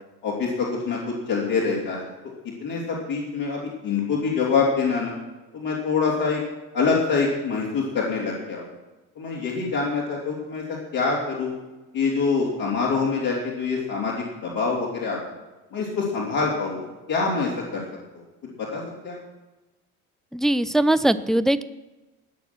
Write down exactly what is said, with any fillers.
Office का कुछ ना कुछ चलते रहता है। तो इतने सब बीच में अभी इनको भी जवाब देना ना, तो मैं थोड़ा-सा एक अलग-सा एक महसूस करने लग गया हूँ। तो मैं यही जानना चाहता हूँ कि मैं ऐसा क्या करूँ, ये जो समारोह में जाके जो ये सामाजिक दबाव वग़ैरह आता है, मैं इसको सँभाल पाऊँ? क्या मैं ऐसा कर सकता हूँ? कुछ बता सकते हैं आप? जी, समझ सकती हूँ। देखिए